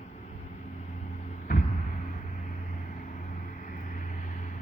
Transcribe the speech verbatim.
(no speech)